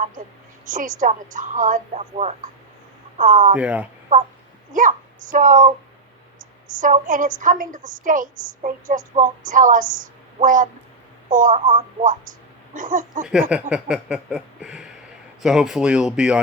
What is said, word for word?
and she's done a ton of work. Um, yeah. But yeah, so so and it's coming to the States. They just won't tell us when or on what. So hopefully it'll be on